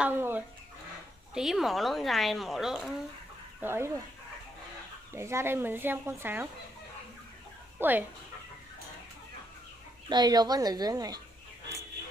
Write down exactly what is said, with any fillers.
ong rồi. Tí mỏ nó dài, mỏ nó ấy rồi. Để ra đây mình xem con sáo. Ui, đây nó vẫn ở dưới này.